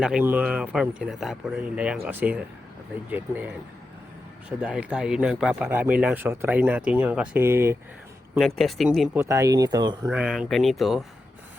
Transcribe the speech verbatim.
laking mga farm, tinatapon na nila yan kasi reject na yan. So dahil tayo nagpaparami lang, so try natin yan kasi nag-testing din po tayo nito na ganito.